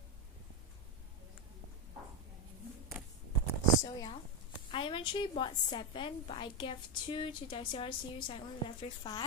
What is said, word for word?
So yeah, I eventually bought seven, but I gave two to the C R C U, so I only left with five.